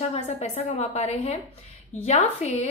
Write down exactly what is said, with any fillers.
अच्छा खासा पैसा कमा पा रहे हैं, या फिर